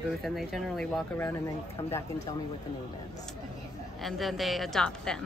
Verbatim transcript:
booth, and they generally walk around and then come back and tell me what the name is. And then they adopt them.